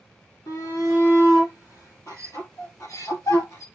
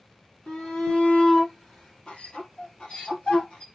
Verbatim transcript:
(no speech)